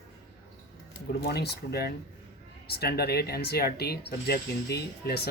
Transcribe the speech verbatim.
Good morning student. Standard eight N C R T subject Hindi lesson